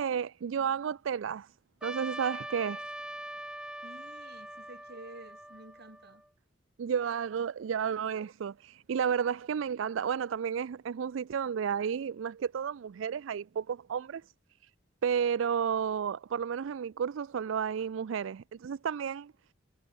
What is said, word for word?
Eh, yo hago telas. No sé si sabes qué es. Sí, sí sé qué es, me encanta. Yo hago, yo hago eso. Y la verdad es que me encanta. Bueno, también es, es un sitio donde hay más que todo mujeres, hay pocos hombres, pero por lo menos en mi curso solo hay mujeres. Entonces también